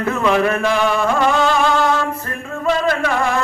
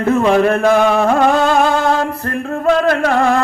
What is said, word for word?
வரலாம் சென்று வரலாம்.